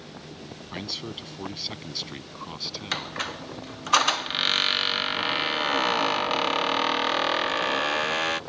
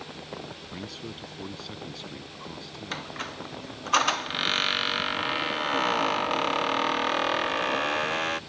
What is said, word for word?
Transfer to forty-second Street, Crosstown.